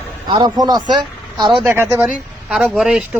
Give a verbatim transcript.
আরো ফোন আছে, আরো দেখাতে পারি, আরো ঘরে স্টক